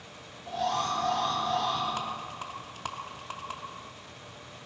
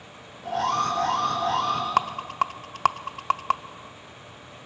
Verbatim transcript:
(no speech)